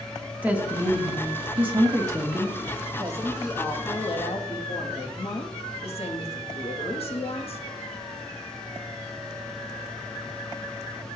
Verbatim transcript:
Definitely. He's hungry, Toby. Hasn't the opera let out before midnight? The same as the theaters, he asks.